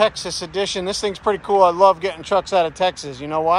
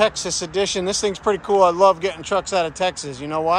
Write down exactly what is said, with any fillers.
Texas edition. This thing's pretty cool. I love getting trucks out of Texas. You know why?